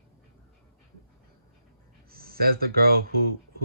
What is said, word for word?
Says the girl who, who